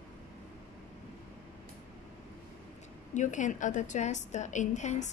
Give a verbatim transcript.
You can adjust the intensity